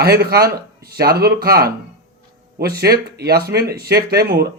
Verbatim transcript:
शाहिद खान, शार्दुल खान व शेख यास्मीन शेख तैमूर